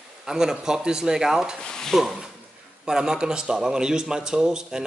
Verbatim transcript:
I'm gonna pop this leg out, boom. But I'm not gonna stop. I'm gonna use my toes and